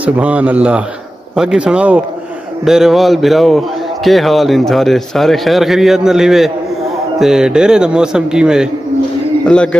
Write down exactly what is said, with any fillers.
सुभान अल्लाह। बाकी सुनाओ डेरेवाल भिराओ के हाल इन सारे सारे खैर खैरियत न लिवे ते डेरे दा मौसम किवें अल्लाह